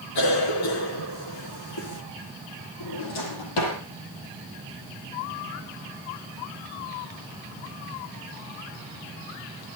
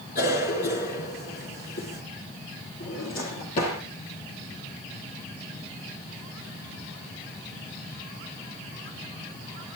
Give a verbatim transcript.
(no speech)